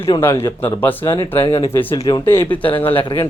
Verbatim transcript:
Facility ఉండాలని చెప్తున్నారు. Bus కానీ ట్రైన్ కానీ ఫెసిలిటీ ఉంటే ఏపీ తెలంగాణలో ఎక్కడికైనా